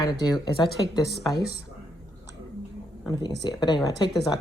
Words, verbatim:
to do is I take this spice, I don't know if you can see it, but anyway, I take this out